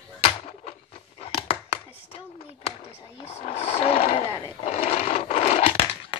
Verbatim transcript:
I still need practice. I used to be so good at it.